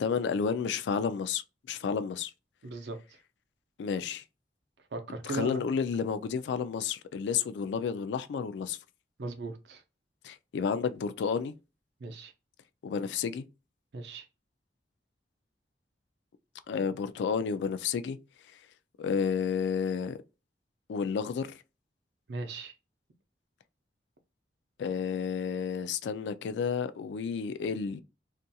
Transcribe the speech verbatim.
تمن ألوان مش في علم مصر، مش في علم مصر. بالظبط. ماشي. فكر خلينا كده. نقول اللي موجودين في علم مصر الأسود والأبيض والأحمر والأصفر. مظبوط. يبقى عندك برتقاني ماشي. وبنفسجي. ماشي. آه برتقاني وبنفسجي. آه والأخضر. ماشي. آه استنى كده والأزرق.